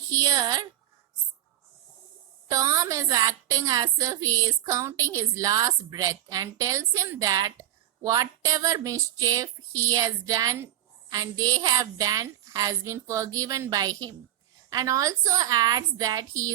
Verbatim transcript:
here Tom is acting as if he is counting his last breath and tells him that whatever mischief he has done and they have done has been forgiven by him, and also adds that he